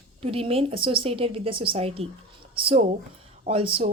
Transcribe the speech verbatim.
to remain associated with the society. So also